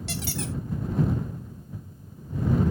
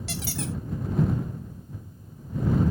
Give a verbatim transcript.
(no speech)